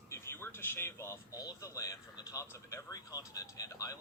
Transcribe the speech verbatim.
If you were to shave off all of the land from the tops of every continent and island